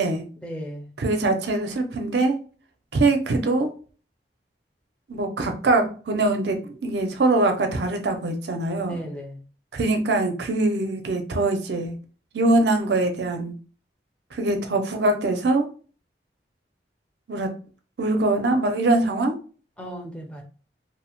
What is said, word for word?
네. 그 자체도 슬픈데 케이크도 뭐 각각 보내오는데 이게 서로 아까 다르다고 했잖아요. 네, 네. 그러니까 그게 더 이제 이혼한 거에 대한 그게 더 부각돼서 울었, 울거나 막 이런 상황? 어, 네, 맞.